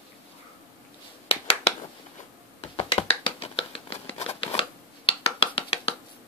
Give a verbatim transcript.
(no speech)